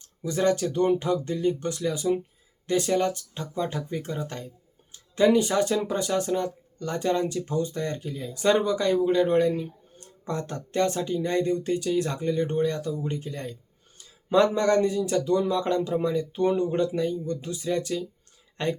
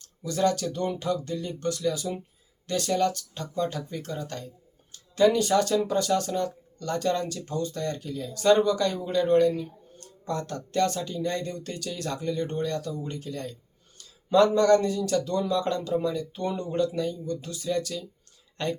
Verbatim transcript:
गुजरातचे दोन ठग दिल्लीत बसले असून देशालाच ठकवाठकवी करत आहेत. त्यांनी शासन प्रशासनात लाचारांची फौज तयार केली आहे. सर्व काही उघड्या डोळ्यांनी पाहतात. त्यासाठी न्यायदेवतेचेही झाकलेले डोळे आता उघडे केले आहेत. महात्मा गांधीजींच्या दोन माकडांप्रमाणे तोंड उघडत नाही व दुसऱ्याचे ऐक